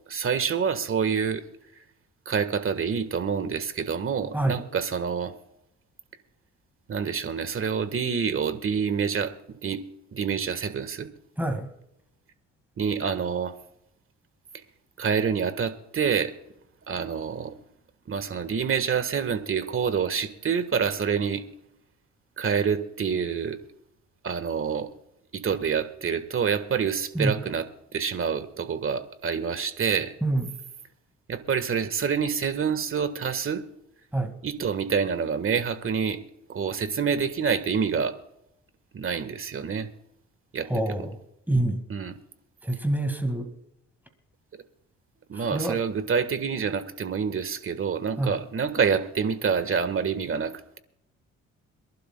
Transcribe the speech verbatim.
最初はそういう変え方でいいと思うんですけども、はい。なんかその、なんでしょうね、それを D を D メジャー、D、D メジャーセブンスはい。にあの変えるにあたって、あの、まあその D メジャーセブンっていうコードを知ってるからそれに変えるっていうあの意図でやってるとやっぱり薄っぺらくうん。なってしまうとこがありまして、うん。やっぱりそれ、それにセブンスを足すはい。意図みたいなのが明白にこう説明できないと意味がないんですよね。やってても。ほう。意味。うん。説明する。それは、まあそれは具体的にじゃなくてもいいんですけど、なんはい。か、なんかやってみたじゃあんまり意味がなくて、